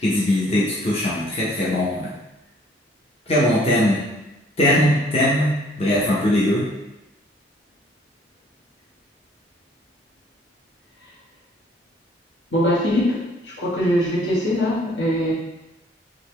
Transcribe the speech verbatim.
crédibilité, tu touches un très très bon, euh, très bon thème. Thème, thème, bref, un peu les deux. Bon bah Philippe, je crois que je, je vais te laisser là. Et